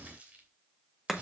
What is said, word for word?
(no speech)